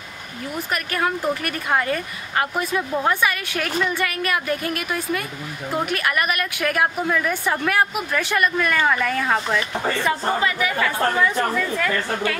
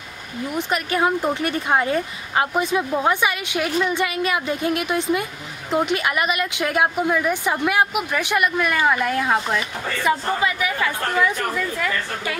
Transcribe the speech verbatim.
Use करके हम totally दिखा रहे हैं आपको। इसमें बहुत सारे शेड मिल जाएंगे, आप देखेंगे तो इसमें टोटली अलग अलग शेड आपको मिल रहे हैं। सब में आपको ब्रश अलग मिलने वाला है। यहाँ पर सबको पता है फेस्टिवल सीजन है,